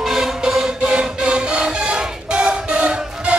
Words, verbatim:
(no speech)